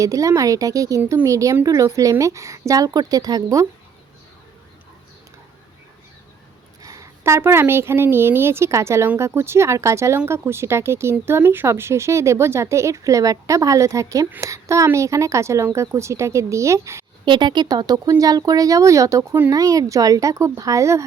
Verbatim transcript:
দিয়ে দিলাম আর এটাকে কিন্তু মিডিয়াম টু লো ফ্লেমে জাল করতে থাকবো। তারপর আমি এখানে নিয়ে নিয়েছি কাঁচা লঙ্কা কুচি, আর কাঁচা লঙ্কা কুচিটাকে কিন্তু আমি সব শেষেই দেব যাতে এর ফ্লেভারটা ভালো থাকে। তো আমি এখানে কাঁচা লঙ্কা কুচিটাকে দিয়ে এটাকে ততক্ষণ জাল করে যাব যতক্ষণ না এর জলটা খুব ভালো